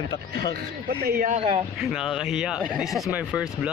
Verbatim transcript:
Taktak. Ba't naiya ka? Nakakahiya. This is my first vlog.